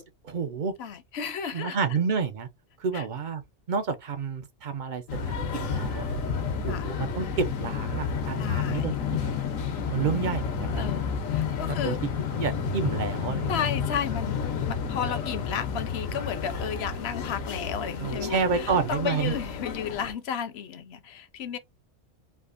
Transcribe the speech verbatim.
โอ้โฮ ใช่ ทำอาหารมันเหนื่อยนะ คือแบบว่านอกจากทำ ทำอะไรเสร็จแล้วใช่ไหมครับ โอ้ค่โฮ ะ มันต้องเก็บล้างอะ การใชทานให้หมด ่ มันเรื่องใหญ่เหมือนกันเอนะ อ ก็คืแต่โดอ ยที่ขี้เกียจ อิ่มแล้ว อะไรอใย่างเงี้ย ช่ ๆ มัน ม พอเราอิ่มแล้ว บางทีก็เหมือนแบบ เออ อยากนั่งพักแล้ว อะไรอย่างงี้ ใช่ไหมแชคะ ่ไว้ก่อนตไ้ด้องไไปหม? ยืน ไปยืนล้างจานอีก อะไรอย่างเงี้ย ทีเนี้ย